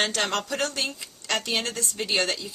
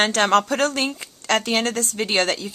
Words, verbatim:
And um, I'll put a link at the end of this video that you